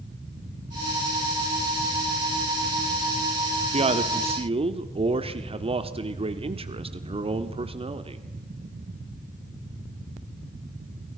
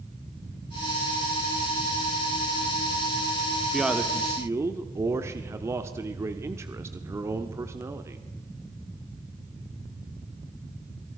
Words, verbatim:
She either concealed, or she had lost any great interest in her own personality.